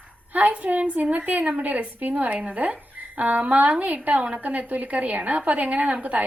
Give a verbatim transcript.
Hi friends, ഇന്നത്തെ നമ്മുടെ recipe എന്ന് പറയുന്നത് മാങ്ങ ഇട്ട ഉണക്ക നെത്തോലിക്കറിയാണ്. അപ്പോൾ അതെങ്ങനെയാണ് നമുക്ക്